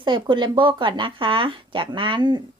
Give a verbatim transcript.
เสิร์ฟคุณแลมโบ้ก่อนนะคะจากนั้น